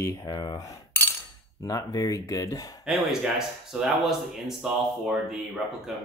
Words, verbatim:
uh, not very good. Anyways, guys, so that was the install for the replica